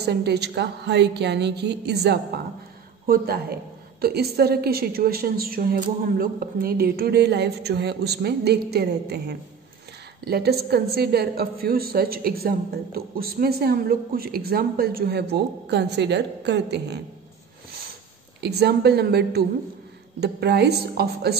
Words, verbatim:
Percentage का hike यानी कि इजाफा होता है। तो इस तरह के सिचुएशंस जो है वो हम लोग अपने डे टू डे लाइफ जो है उसमें देखते रहते हैं। Let us consider a few such example. तो उसमें से हम लोग कुछ एग्जाम्पल जो है वो कंसिडर करते हैं। Example number two, the price of a